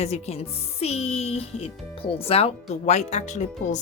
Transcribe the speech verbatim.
As you can see, it pulls out. The white actually pulls